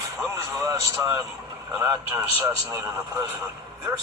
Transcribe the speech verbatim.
When was the last time an actor assassinated a president?